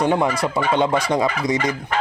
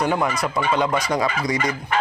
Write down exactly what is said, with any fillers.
naman sa pangpalabas ng upgraded